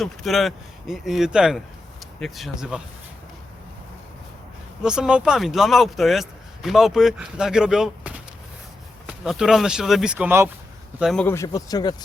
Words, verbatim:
które i, i ten, jak to się nazywa? No są małpami, dla małp to jest i małpy tak robią, naturalne środowisko małp, tutaj mogą się podciągać